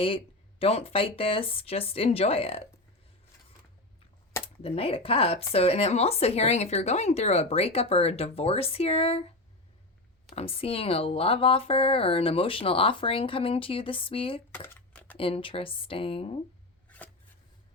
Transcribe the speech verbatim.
Don't fight this. Just enjoy it. The Knight of Cups. So, and I'm also hearing if you're going through a breakup or a divorce here, I'm seeing a love offer or an emotional offering coming to you this week. Interesting.